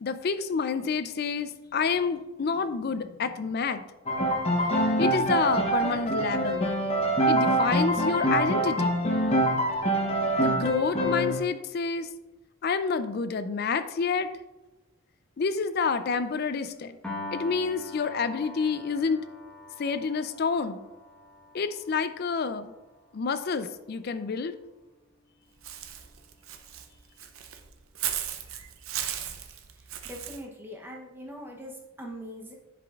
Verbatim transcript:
The fixed mindset says, I am not good at math. It is the permanent label, it defines your identity. The growth mindset says, I am not good at maths yet. This is the temporary state. It means your ability isn't set in a stone. It's like a muscles you can build. Definitely, and you know, it is amazing.